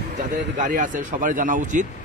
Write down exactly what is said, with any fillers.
যাদের গাড়ি আছে সবার জানা উচিত।